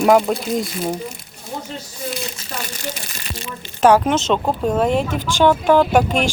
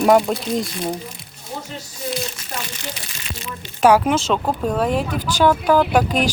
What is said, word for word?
Мабуть, візьму. Можеш ставити, знімати. Так, ну що, купила я, дівчата, такий